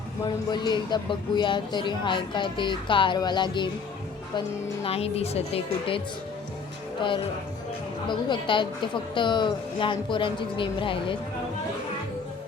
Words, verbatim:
म्हणून बोलली एकदा बघूया तरी आहे का ते कारवाला गेम, पण नाही दिसत आहे कुठेच. तर बघू शकता ते फक्त लहान पोरांचीच गेम राहिलेत.